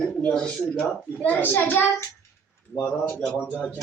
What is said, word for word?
Yarışıyla iptal yarışacak. Vara yabancı hakem